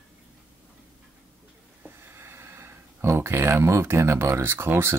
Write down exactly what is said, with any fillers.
Okay, I moved in about as close as